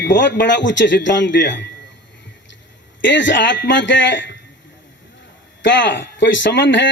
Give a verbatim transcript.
बहुत बड़ा उच्च सिद्धांत दिया। इस आत्मा के का कोई संबंध है